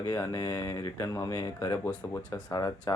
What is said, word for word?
વાગે અને રિટર્નમાં અમે ઘરે પહોંચતા પહોંચતા સાડા ચાર